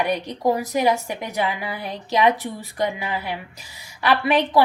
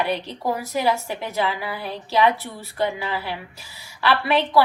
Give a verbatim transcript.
कि कौन से रास्ते पे जाना है, क्या चूज़ करना है। आप में एक